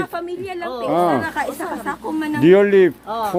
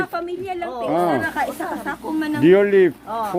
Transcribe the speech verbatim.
Pamilya lang, oh. ah. Nakaisa ka sa kumanang. Dear Leaf. Oh.